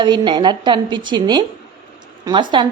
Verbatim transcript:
Win అయినట్టు అనిపించింది. మస్తు